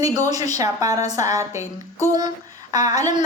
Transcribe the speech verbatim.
negosyo siya para sa atin kung uh, alam